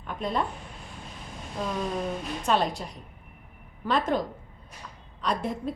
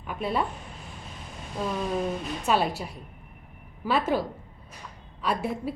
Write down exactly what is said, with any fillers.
आपल्याला चालायचे आहे. मात्र आध्यात्मिक